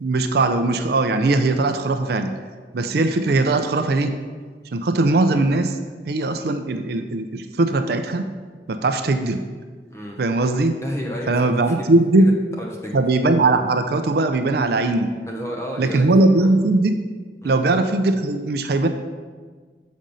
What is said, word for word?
مش قاعدة ومش آه، يعني هي هي طلعت خرافة فعلًا، بس هي الفكرة هي طلعت خرافة ليه؟ عشان خاطر معظم الناس هي أصلًا ال ال ال الفطرة بتاعتها ما بتعرفش تكدب، إمم. فاهم قصدي؟ أيوه، أيوه فلمّا ما في بيعرفش في يكدب كده ما بتعرفش تكدب. فبيبان على حركاته بقى بيبان على عينه، اللي هو آه، اللي هو لكن هو لو إيه بيعرف يكدب لو بيعرف يكدب هي مش هيبان